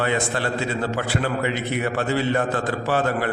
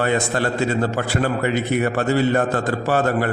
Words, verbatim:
മായ സ്ഥലത്തിരുന്ന് ഭക്ഷണം കഴിക്കുക പതിവില്ലാത്ത തൃപ്പാദങ്ങൾ